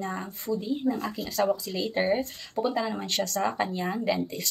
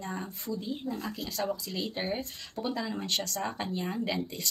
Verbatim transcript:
na foodie ng aking asawa kasi later, pupunta na naman siya sa kanyang dentist.